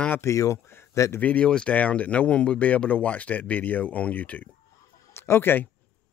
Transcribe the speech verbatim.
I appeal that the video is down, that no one would be able to watch that video on YouTube. Okay.